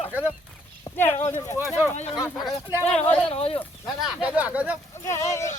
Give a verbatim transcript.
લે આવો જો લે આવો જો લે આવો જો લે આવો જો